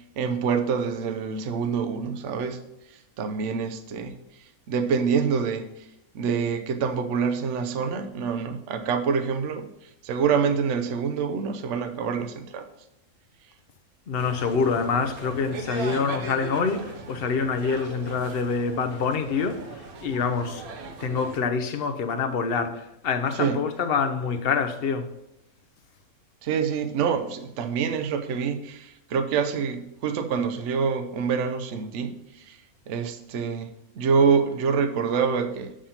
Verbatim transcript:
en puerta desde el segundo uno, ¿sabes? También, este, dependiendo de, de qué tan popular sea en la zona, no, no. Acá, por ejemplo, seguramente en el segundo uno se van a acabar las entradas. No, no, seguro. Además, creo que salieron o salen hoy o salieron ayer las entradas de Bad Bunny, tío. Y vamos, tengo clarísimo que van a volar. Además, sí. Tampoco estaban muy caras, tío. Sí, sí. No, también es lo que vi. Creo que hace, justo cuando salió Un Verano Sin Ti, este, yo, yo recordaba que